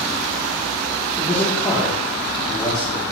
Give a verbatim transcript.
It was a car, Wesley.